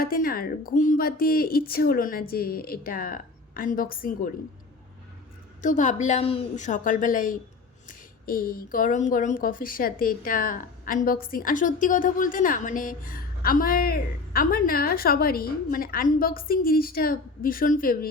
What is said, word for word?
রাতে না আর ঘুম বাতে ইচ্ছে হলো না যে এটা আনবক্সিং করি। তো ভাবলাম সকালবেলায় এই গরম গরম কফির সাথে এটা আনবক্সিং। আর সত্যি কথা বলতে না মানে আমার আমার না সবারই মানে আনবক্সিং জিনিসটা ভীষণ ফেভারিট।